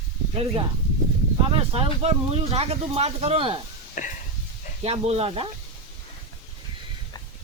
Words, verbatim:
अबे सर ऊपर मुझे उठा के तुम बात करो ना, क्या बोल रहा था?